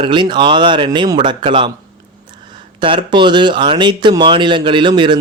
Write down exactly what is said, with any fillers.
அவர்களின் ஆதார் எண்ணை முடக்கலாம். தற்போது அனைத்து மாநிலங்களிலும் இருந்து